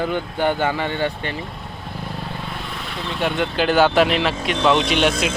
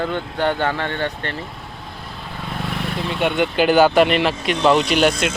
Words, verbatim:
रोज जा जाणारे रस्त्याने तुम्ही कर्जतकडे जाताना नक्कीच भाऊची लस्सी